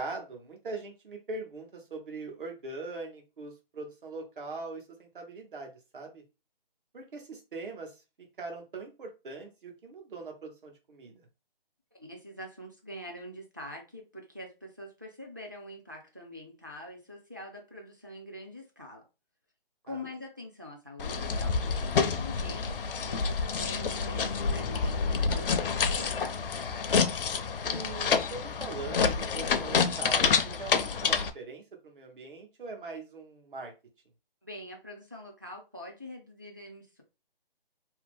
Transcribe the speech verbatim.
Muita gente me pergunta sobre orgânicos, produção local e sustentabilidade, sabe? Por que esses temas ficaram tão importantes e o que mudou na produção de comida? Bem, esses assuntos ganharam destaque porque as pessoas perceberam o impacto ambiental e social da produção em grande escala. Com Ah, mais atenção à saúde, aumentou a consciência sobre a sustentabilidade nos alimentos. e mesmo falando de produção local, isso realmente faz diferença para o meio ambiente ou é mais um marketing? Bem, a produção local pode reduzir emissões